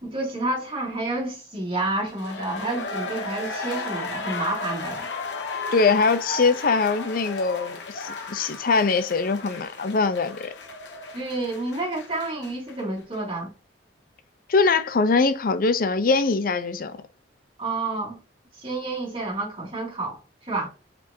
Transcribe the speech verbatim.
你做其他菜还要洗呀、什么的，还要准备，还要切什么的，很麻烦的。对，还要切菜，还要那个洗洗菜那些，就很麻烦感觉。对，你那个三文鱼是怎么做的？就拿烤箱一烤就行了，腌一下就行了。哦，先腌一下，然后烤箱烤，是吧？